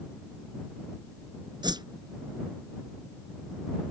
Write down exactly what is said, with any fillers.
(no speech)